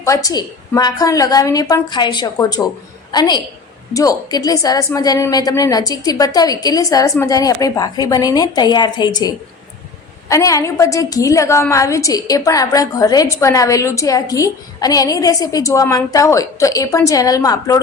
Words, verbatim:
પછી માખણ લગાવીને પણ ખાઈ શકો છો। અને જો કેટલી સરસ મજાની મેં તમને નજીકથી બતાવી, કેટલી સરસ મજાની આપણી ભાખરી બનીને તૈયાર થઈ છે। અને આની ઉપર જે ઘી લગાવવામાં આવ્યું છે એ પણ આપણા ઘરે જ બનાવેલું છે આ ઘી। અને એની રેસીપી જોવા માંગતા હોય તો એ પણ ચેનલમાં અપલોડ